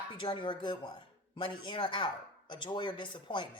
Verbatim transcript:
happy journey or a good one. Money in or out, a joy or disappointment.